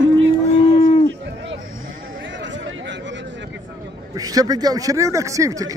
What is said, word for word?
وش تبي وش ريونك سيفتك؟